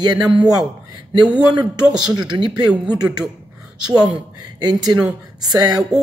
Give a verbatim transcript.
ye na moa ne wuo no do so dodo nipa ewu dodo so ho enti no say